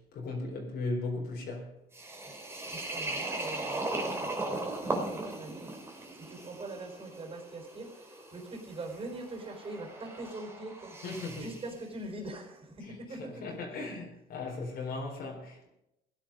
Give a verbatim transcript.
beaucoup plus cher. Si tu ne prends pas la version avec la base qui aspire, le truc il va venir te chercher, il va taper sur le pied jusqu'à ce que tu le vides. Ah, ça serait marrant ça.